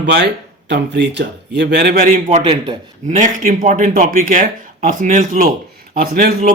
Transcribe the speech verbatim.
By temperature, ये very very important है। Next important topic है अस्नेल्स लॉ। अस्नेल्स लॉ